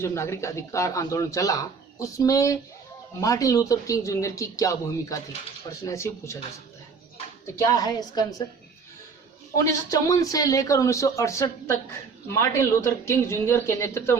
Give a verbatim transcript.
जो नागरिक अधिकार आंदोलन चला उसमें मार्टिन लूथर किंग जूनियर की क्या भूमिका थी, प्रश्न ऐसे ही पूछा जा सकता है। तो क्या है इसका आंसर? उन्नीस सौ चौवन से लेकर उन्नीस सौ अड़सठ तक मार्टिन लूथर किंग जूनियर के नेतृत्व